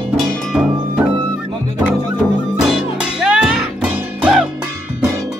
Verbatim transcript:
mummy को पूछो तो